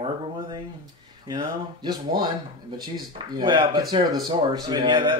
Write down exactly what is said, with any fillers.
working with him, you know? Just one, but she's, you know, well, but, consider the source. I mean, you know? yeah, that,